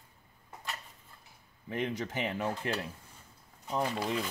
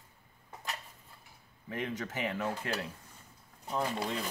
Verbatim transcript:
Made in Japan, no kidding. Unbelievable.